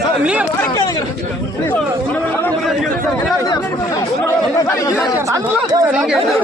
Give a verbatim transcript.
நீங்க